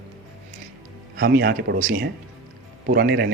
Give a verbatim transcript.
हम यहाँ के पड़ोसी हैं, पुराने रहने